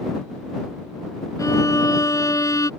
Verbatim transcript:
(no speech)